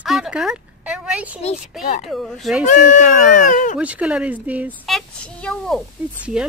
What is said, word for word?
Speed car? A racing speed. Racing car. Which color is this? It's yellow. It's yellow.